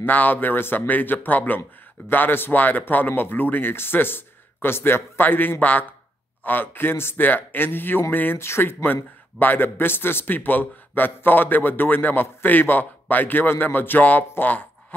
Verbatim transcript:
Now there is a major problem. That is why the problem of looting exists, because they're fighting back against their inhumane treatment by the business people that thought they were doing them a favor by giving them a job for